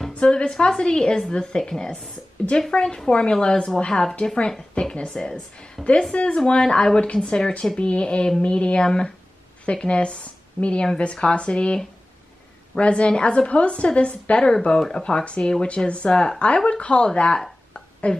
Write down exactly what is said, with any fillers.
So the viscosity is the thickness. Different formulas will have different thicknesses. This is one I would consider to be a medium thickness, medium viscosity resin, as opposed to this Better Boat epoxy, which is, uh, I would call that a